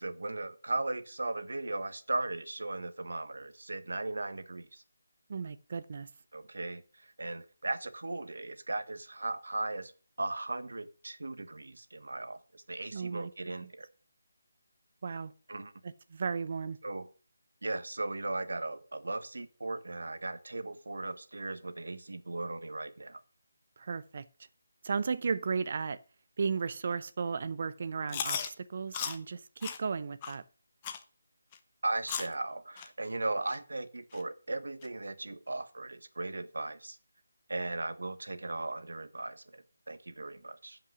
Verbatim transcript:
The when the colleagues saw the video, I started showing the thermometer. It said ninety-nine degrees. Oh my goodness. Okay, and that's a cool day. It's got as hi- high as one hundred two degrees in my office. The A C Oh my won't get in there. goodness. Wow. Mhm. That's very warm. So, yeah, so you know, I got a, a love seat for it, and I got a table for it upstairs with the A C blowing on me right now. Perfect. Sounds like you're great at being resourceful and working around obstacles and just keep going with that. I shall. And you know, I thank you for everything that you offered. It's great advice, and I will take it all under advisement. Thank you very much.